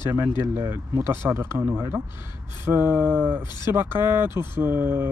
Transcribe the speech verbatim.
الثمن ديال المتسابقين وهذا في السباقات وفي